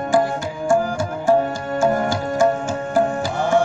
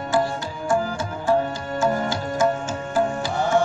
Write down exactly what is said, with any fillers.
(no speech)